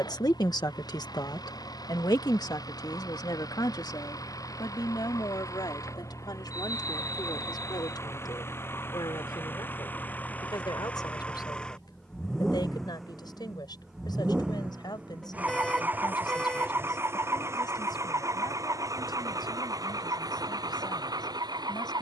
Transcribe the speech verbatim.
that sleeping Socrates thought, and waking Socrates was never conscious of, would be no more of right than to punish one twin for what his brother twin did, whereof he knew nothing, because their outsides were so like, that they could not be distinguished, for such twins have been seen in consciousness regions, but the existing spirit, not continuing so many images in the state of silence, must